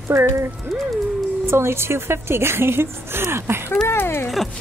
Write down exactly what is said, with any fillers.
Mm. It's only two fifty, guys. Hooray!